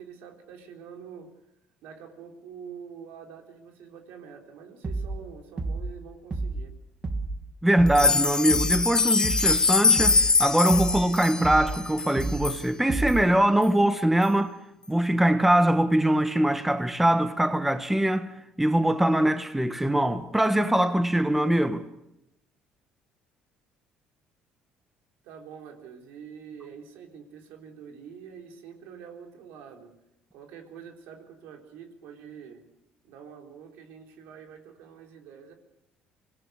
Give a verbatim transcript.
Ele sabe que tá chegando daqui a pouco a data de vocês bater a meta, mas vocês são, são bons e vão conseguir. Verdade, meu amigo. Depois de um dia estressante, agora eu vou colocar em prática o que eu falei com você. Pensei melhor, não vou ao cinema, vou ficar em casa, vou pedir um lanchinho mais caprichado, vou ficar com a gatinha e vou botar na Netflix, irmão. Prazer falar contigo, meu amigo. Tá bom, Matheus. E é isso aí, tem que ter sabedoria e sempre olhar o outro lado. Qualquer coisa, tu sabe que eu tô aqui, tu pode dar um alô que a gente vai, vai trocando umas ideias.